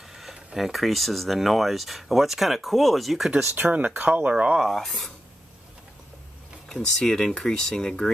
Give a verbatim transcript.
and increases the noise. And what's kind of cool is you could just turn the color off. You can see it increasing the green.